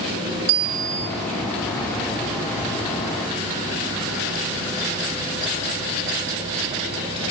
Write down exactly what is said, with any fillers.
(no speech)